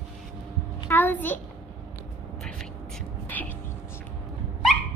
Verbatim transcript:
How is it?